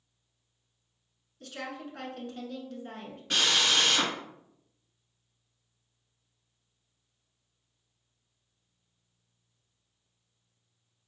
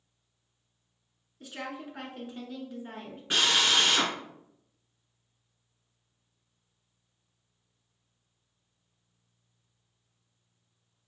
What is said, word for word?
Distracted by contending desires.